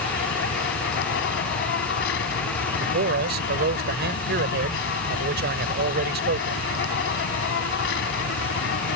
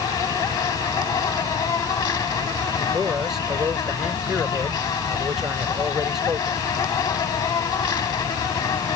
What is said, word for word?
Whereas are those the hand gear ahead, of which I have already spoken.